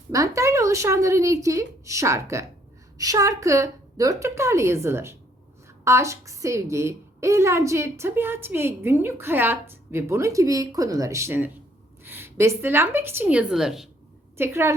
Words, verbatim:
Bentlerle oluşanların ilki şarkı. Şarkı dörtlüklerle yazılır. Aşk, sevgi, eğlence, tabiat ve günlük hayat ve bunun gibi konular işlenir. Bestelenmek için yazılır. Tekrar